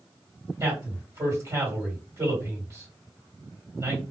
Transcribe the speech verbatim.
Captain, First Cavalry, Philippines,